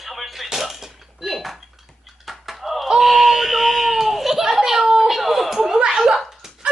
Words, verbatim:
참을 수 있다. 예. 오, 노. 안 돼요.